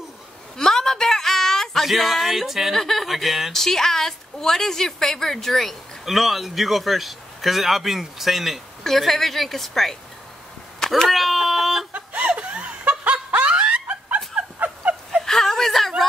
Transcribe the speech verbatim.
Mama Bear asked Zero eight ten again. She asked, "What is your favorite drink?" No, you go first, cause I've been saying it. Your favorite it. drink is Sprite. Wrong. How is that wrong?